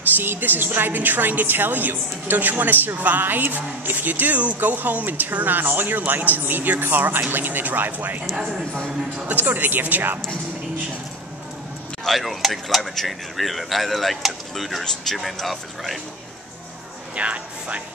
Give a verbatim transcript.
See, this is what I've been trying to tell you. Don't you want to survive? If you do, go home and turn on all your lights and leave your car idling in the driveway. Let's go to the gift shop. I don't think climate change is real, and I like that the polluters and Jim Inhofe is right. Not funny.